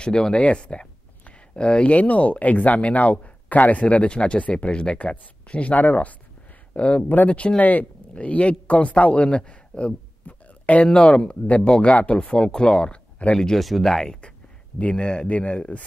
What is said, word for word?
și de unde este. Ei nu examinau care sunt rădăcinile acestei prejudecăți și nici n-are rost. Rădăcinile ei constau în enorm de bogatul folclor religios iudaic din, din